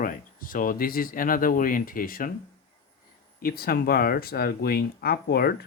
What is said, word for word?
Right, so this is another orientation. If some birds are going upward,